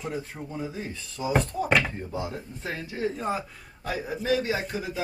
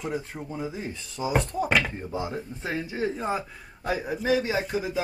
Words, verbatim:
put it through one of these. So I was talking to you about it and saying, gee, you know, I, maybe I could have done